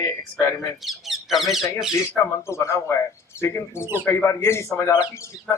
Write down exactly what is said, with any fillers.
Experiment करने चाहिए। देश का मन तो बना हुआ है, लेकिन उनको कई बार ये नहीं समझ आ रहा कि कितना